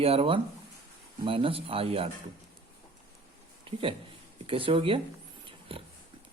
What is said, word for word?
Are one minus I R to. ठीक है, ये कैसे हो गया?